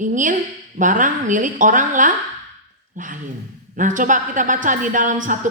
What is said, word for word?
ingin barang milik orang lah lain. Nah, coba kita baca di dalam satu